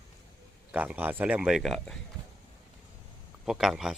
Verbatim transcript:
กางผ่าสแลมไว้ก็พอกางผ่า